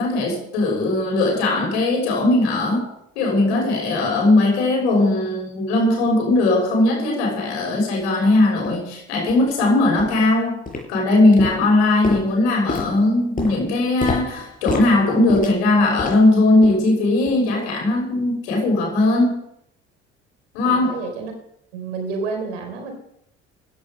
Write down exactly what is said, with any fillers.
Có thể tự lựa chọn cái chỗ mình ở, ví dụ mình có thể ở mấy cái vùng nông thôn cũng được, không nhất thiết là phải ở Sài Gòn hay Hà Nội, tại cái mức sống ở nó cao. Còn đây mình làm online thì muốn làm ở những cái chỗ nào cũng được, thành ra là ở nông thôn thì chi phí giá cả nó sẽ phù hợp hơn, đúng không? Vậy cho nên mình về quê mình làm đó, mình